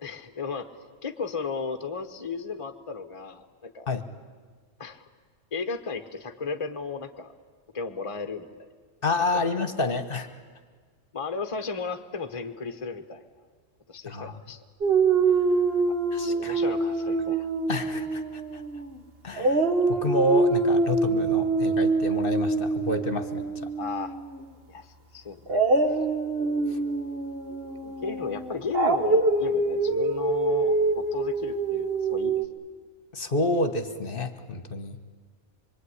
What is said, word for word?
でもまあ、結構その、友達、友人でもあったのが、なんか、はい。映画館行くとひゃくレベルの、なんか、ポケモンもらえるみたいなああ、ありまやつがあって、したね。まあ、あれを最初もらっても全クリするみたいなことしてる人がいまあしたね。なんか、確か面白いのかな、それみたいな。僕もなんかロトムの映画行ってもらいました。覚えてます、めっちゃ。ああ、いや、そうですよね。ゲーム、やっぱりゲームもゲームで自分の没頭できるっていうのはすごいいいですね。そうですね、本当に。